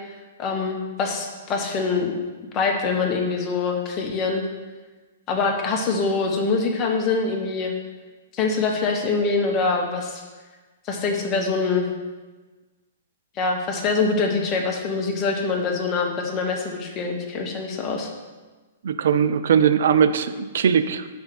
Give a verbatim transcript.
ähm, was was für 'n Vibe will man irgendwie so kreieren. Aber hast du so so Musiker im Sinn, irgendwie kennst du da vielleicht irgendwen oder was was denkst du, wäre so 'n ja, was wäre so 'n guter D J? Was für Musik sollte man bei so 'ner bei so 'ner Messe gut spielen? Ich kenne mich da nicht so aus. Wir kommen wir können den Ahmet Kilik